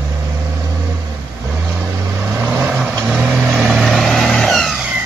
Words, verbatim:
(no speech)